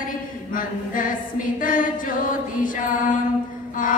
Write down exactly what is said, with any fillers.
मंदस्मित ज्योतिषाम्